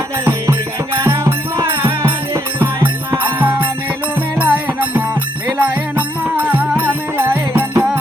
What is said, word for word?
(no speech)